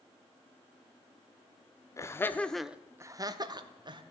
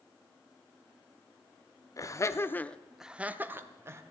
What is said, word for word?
(no speech)